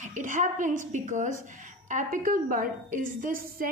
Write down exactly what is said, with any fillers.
It happens because apical bud is the